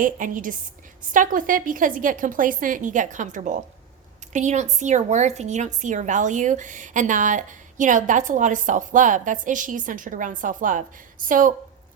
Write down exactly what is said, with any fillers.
and you just stuck with it because you get complacent and you get comfortable and you don't see your worth and you don't see your value. And that, you know, that's a lot of self-love. That's issues centered around self-love. So